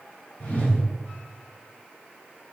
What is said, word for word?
(no speech)